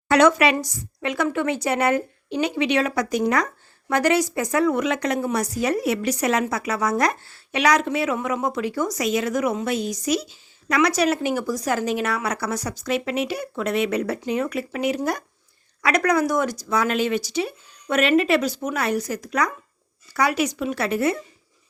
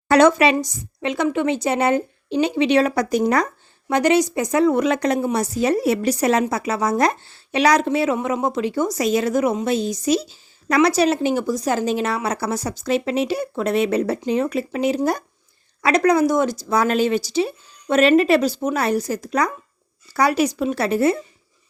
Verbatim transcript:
Hello friends, welcome to my channel. இன்றைக்கி வீடியோவில் பார்த்தீங்கன்னா மதுரை ஸ்பெஷல் உருளைக்கிழங்கு மசியல் எப்படி செய்யலான்னு பார்க்கலாம் வாங்க. எல்லாருக்குமே ரொம்ப ரொம்ப பிடிக்கும், செய்கிறது ரொம்ப ஈஸி. நம்ம சேனலுக்கு நீங்கள் புதுசாக இருந்தீங்கன்னா மறக்காமல் சப்ஸ்கிரைப் பண்ணிவிட்டு கூடவே பெல் பட்டனையும் கிளிக் பண்ணிடுங்க. அடுப்பில் வந்து ஒரு வானலியை வச்சுட்டு ஒரு ரெண்டு டேபிள் ஸ்பூன் ஆயில் சேர்த்துக்கலாம். கால் டீஸ்பூன் கடுகு,